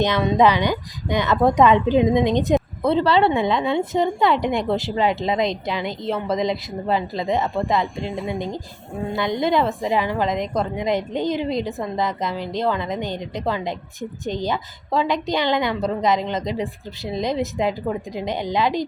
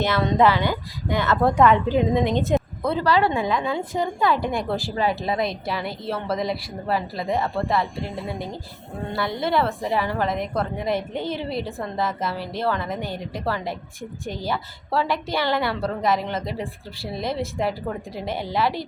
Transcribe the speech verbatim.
ചെയ്യാവുന്നതാണ്. അപ്പോൾ താല്പര്യം ഉണ്ടെന്നുണ്ടെങ്കിൽ ഒരുപാടൊന്നുമല്ല, നല്ല ചെറുതായിട്ട് നെഗോഷ്യബിൾ ആയിട്ടുള്ള റേറ്റാണ് ഈ ഒമ്പത് ലക്ഷം എന്ന് പറഞ്ഞിട്ടുള്ളത്. അപ്പോൾ താല്പര്യം ഉണ്ടെന്നുണ്ടെങ്കിൽ നല്ലൊരു അവസരമാണ്. വളരെ കുറഞ്ഞ റേറ്റിൽ ഈ ഒരു വീട് സ്വന്തമാക്കാൻ വേണ്ടി ഓണറെ നേരിട്ട് കോൺടാക്റ്റ് ചെയ്യുക. കോൺടാക്റ്റ് ചെയ്യാനുള്ള നമ്പറും കാര്യങ്ങളൊക്കെ ഡിസ്ക്രിപ്ഷനിൽ വിശദമായിട്ട് കൊടുത്തിട്ടുണ്ട്. എല്ലാ